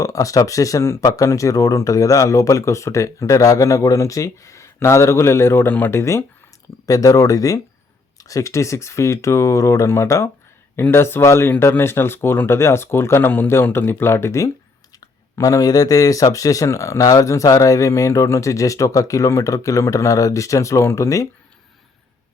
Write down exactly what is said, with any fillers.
ఆ sub station పక్క నుంచి రోడ్ ఉంటుంది కదా, ఆ లోపలికి వస్తుంటే అంటే రాగన్నగూడ నుంచి నాదరగులు వెళ్ళే రోడ్ అనమాట. ఇది పెద్ద రోడ్, ఇది సిక్స్టీ సిక్స్ ఫీటు రోడ్ అనమాట. ఇండస్ వాల్ ఇంటర్నేషనల్ స్కూల్ ఉంటుంది, ఆ స్కూల్ కన్నా ముందే ఉంటుంది ప్లాట్ ఇది. మనం ఏదైతే sub station Nagarjuna Sagar highway main road నుంచి జస్ట్ ఒక కిలోమీటర్ కిలోమీటర్న్నర డిస్టెన్స్లో ఉంటుంది.